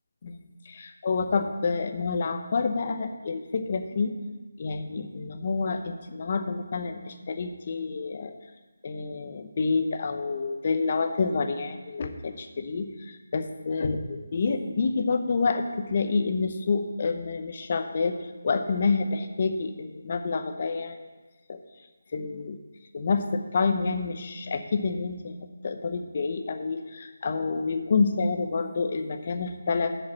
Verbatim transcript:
إمم. هو طَب ما هو العقار بقى الفكرة فيه يعني إن هو أنتِ النهارده مثلًا اشتريتِ آآ بيت أو فيلا whatever يعني اللي أنتِ هتشتريه، بس بي بييجي برضه وقت تلاقي إن السوق م مش شغّال، وقت ما هتحتاجي المبلغ ده يعني في في ال في نفس الtime يعني مش أكيد إن أنتِ هتقدري تبيعيه أوي أو يكون سعره برضه المكان اختلف.